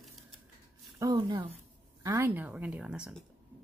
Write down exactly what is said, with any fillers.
Oh no, I know what we're gonna do on this one.